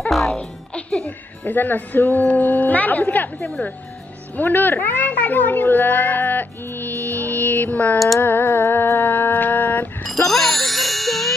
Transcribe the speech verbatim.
Di sana su. Apa sih Kak? Bisa mundur. Mundur. Sulaiman. Lompat.